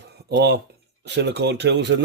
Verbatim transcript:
or silicone tools in